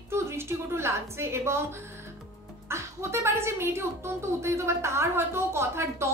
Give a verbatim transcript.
একটু দৃষ্টিকটু লাগছে এবং হতে পারে যে মেয়েটি অত্যন্ত উত্তেজিত বা তার হয়তো কথার